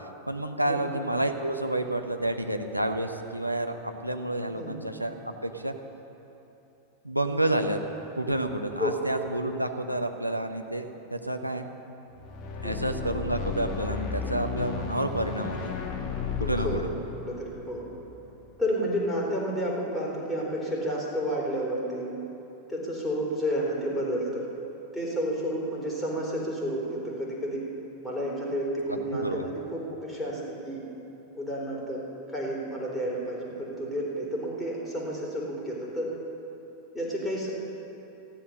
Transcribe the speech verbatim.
पण मग काय होतं मलाही थोडंसं वाईट वाटतं त्या ठिकाणी त्यावेळेस किंवा यार आपल्यामुळे या लोकांच्या अशा अपेक्षा भंग झाल्या कुठं ना कुठं. हो. आज त्या करून दाखवतात आपल्याला आणि ते त्याचा काय यशच करून दाखवतात आपल्याला. त्याचा आपल्या मनावर परिणाम होतो कुठं ना कुठं. कुठं कुठेतरी हो. तर म्हणजे नात्यामध्ये आपण पाहतो की अपेक्षा जास्त वाढल्यावरती त्याचं स्वरूप जे आहे ना ते बदलतं. ते स्व स्वरूप म्हणजे समस्याचं स्वरूप घेतं. कधी-कधी मला एखाद्या व्यक्तीकडून अगदी नात्यामध्ये बरोबर. खूप अपेक्षा असते की उदाहरणार्थ काही मला द्यायला पाहिजे, पण तो देत नाही. तर मग ते समस्याचं रूप घेतं. तर याचे काही स